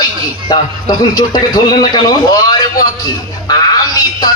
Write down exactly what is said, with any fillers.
তখন চোরটাকে ধরলেন না কেন? আমি তো